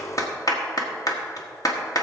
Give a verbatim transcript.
(no speech)